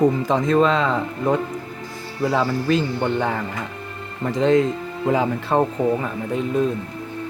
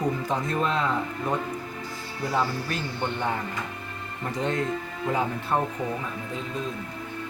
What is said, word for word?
ปุ่มตอนที่ว่ารถเวลามันวิ่งบนรางฮะมันจะได้เวลามันเข้าโค้งอ่ะมันได้ลื่น